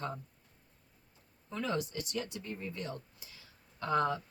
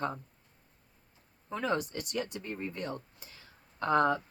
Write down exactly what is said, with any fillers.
come. Who knows? It's yet to be revealed. Uh,